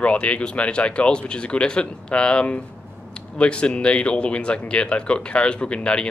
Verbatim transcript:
Right, the Eagles managed eight goals, which is a good effort. Um, Lexington need all the wins they can get. They've got Carisbrook and Nutty